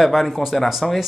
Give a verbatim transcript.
levar em consideração esse